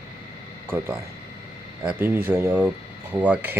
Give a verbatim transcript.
ခွတ်သွားတယ်အဲပြီးပြီဆိုရင်ကျွန်တော်တို့ဟိုကခဲ